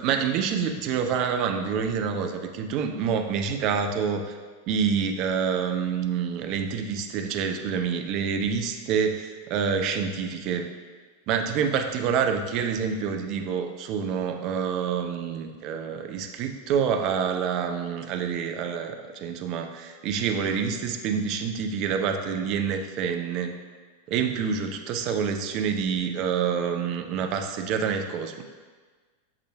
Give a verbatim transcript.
Ma invece ti, ti volevo fare una domanda, ti volevo chiedere una cosa, perché tu mo mi hai citato i, ehm, le interviste, cioè scusami, le riviste eh, scientifiche, ma tipo in particolare perché io ad esempio ti dico sono ehm, eh, iscritto alla, alle, alla- cioè insomma ricevo le riviste spe- scientifiche da parte dell'I N F N e in più c'ho tutta questa collezione di ehm, una passeggiata nel cosmo.